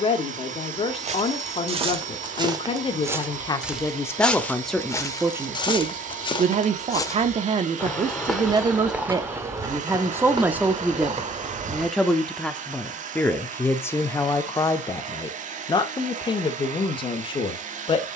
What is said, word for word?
ready by diverse, honest-hearted justice, and credited with having cast a deadly spell upon certain unfortunate pigs, with having fought hand-to-hand with the hosts of the nethermost pit, and with having sold my soul to the devil. May I trouble you to pass the butter? Fearing he had seen how I cried that night, not from the pain of the wounds, I'm sure, but